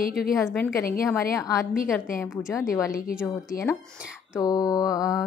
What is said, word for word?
क्योंकि हस्बैंड करेंगे, हमारे यहाँ आदमी करते हैं पूजा दिवाली की जो होती है ना। तो